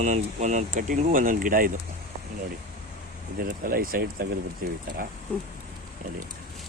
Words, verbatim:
ಒಂದೊಂದು ಒಂದೊಂದು ಕಟ್ಟಿಂಗು ಒಂದೊಂದು ಗಿಡ ಇದು ನೋಡಿ. ಇದರ ಥರ ಈ ಸೈಡ್ ತೆಗೆದು ಬಿಡ್ತೀವಿ ಈ ಥರ ನೋಡಿ.